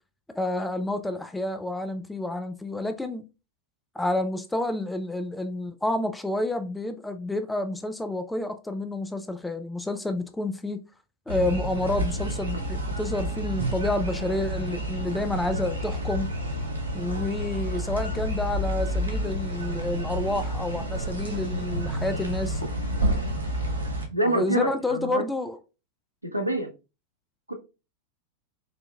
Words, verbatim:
آه، الموتى الأحياء وعالم فيه وعالم فيه، ولكن على المستوى ال ال ال الأعمق شوية بيبقى بيبقى مسلسل واقعي أكتر منه مسلسل خيالي. مسلسل بتكون فيه آه، مؤامرات، مسلسل بتظهر فيه الطبيعة البشرية اللي اللي دايما عايزة تحكم، وسواء كان ده على سبيل ال- الأرواح أو على سبيل ال- حياة الناس. زي ما قلت زي ما لك أنت قلت برضو. كتابيا